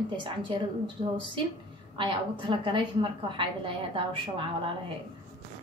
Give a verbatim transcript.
intaas canjeerada u hoosin ayaa ugu talagalay marka waxa ay leeyahay daawasho wacan walaalahay